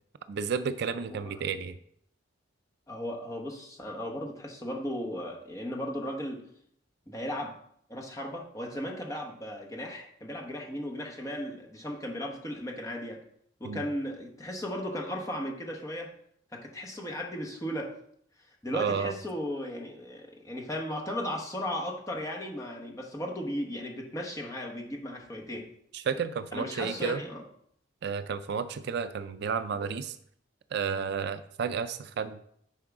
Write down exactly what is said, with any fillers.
بالذات بالكلام اللي كان بيتقال يعني. هو هو بص، هو برضه تحس برضه آه، ان برضه الراجل بيلعب راس حربة. هو زمان كان بيلعب جناح، كان بيلعب جناح يمين وجناح شمال. ديشام كان بيلعب في كل الاماكن عادي يعني. مم. وكان تحسه برضه كان ارفع من كده شويه، فكنت تحسه بيعدي بسهوله. دلوقتي اه. تحسه يعني، يعني فاهم، معتمد على السرعه اكتر يعني. ما يعني بس برضه بي يعني بتمشي معاه وبتجيب معاه شويتين. مش فاكر كان في انا مش ماتش ايه حاسه يعني كده. اه. آه كان في ماتش كده كان بيلعب مع باريس. آه فجأة سخن.